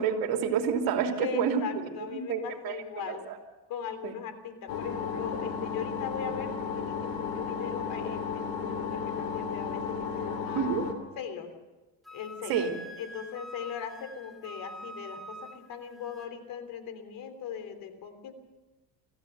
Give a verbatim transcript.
pero sigo sin saber qué fue lo que Exacto, a mí me en qué pasa película igual sale. con algunos Sí. artistas. Por ejemplo, este, yo ahorita voy a ver un poquito un video a este, un youtuber que también veo a veces que se llama Ujú. Sailor, el Sí, Sailor. Entonces Sailor hace como que así de las cosas que están en boga ahorita de entretenimiento, de, de pop